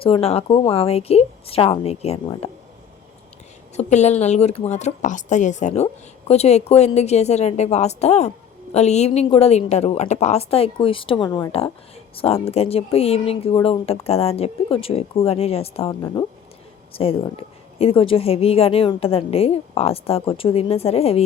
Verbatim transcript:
So నాకు, మావయ్యకి, శ్రావణికి అనమాట. సో పిల్లల నలుగురికి మాత్రం పాస్తా చేశాను. కొంచెం ఎక్కువ ఎందుకు చేశానంటే పాస్తా వాళ్ళు ఈవినింగ్ కూడా తింటారు, అంటే పాస్తా ఎక్కువ ఇష్టం అనమాట. సో అందుకని చెప్పి ఈవినింగ్కి కూడా ఉంటుంది కదా అని చెప్పి కొంచెం ఎక్కువగానే చేస్తూ ఉన్నాను. సో ఇదిగోండి, ఇది కొంచెం హెవీగానే ఉంటుందండి పాస్తా, కొంచెం తిన్నా సరే హెవీ